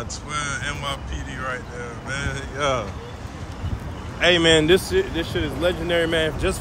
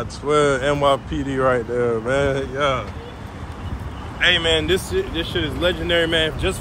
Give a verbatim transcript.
Twin N Y P D right there, man. Yeah. Hey, man, this shit, this shit is legendary, man. Just